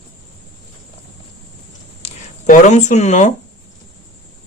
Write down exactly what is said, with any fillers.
পরম শূন্য